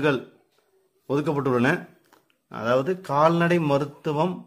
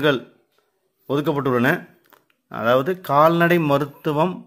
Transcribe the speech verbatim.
ஒதுக்கப்பட்டுள்ளன. அதாவது கால்நடை மருத்துவம்